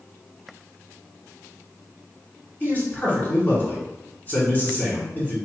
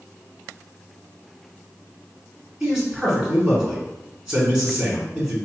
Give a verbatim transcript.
"He is perfectly lovely," said Missus Sam enthusiastically.